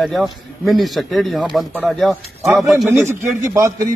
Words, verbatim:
गया। Mini secretariat यहाँ बंद पड़ा गया। आपने मिनी सेक्रेटरिएट की बात करी।